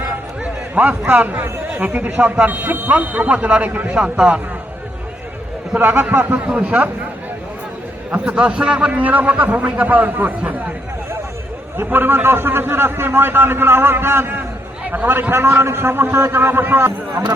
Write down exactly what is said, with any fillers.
মাস্তান একটি সন্তান, শিবগঞ্জ উপজেলার একটি সন্তান। এছাড়া আঘাতপ্রাপ্ত তুষার আজকে দর্শক একবার নিরাপত্তা ভূমিকা পালন করছেন। যে পরিমাণ দর্শক আজকে ময়দানে আওয়াজ দেন, একেবারে খেলোয়াড় অনেক সমস্যা হয়ে যাবে। অবশ্য আমরা